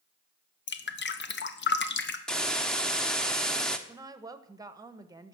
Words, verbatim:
When I awoke and got home again,